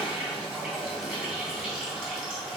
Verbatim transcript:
(no speech)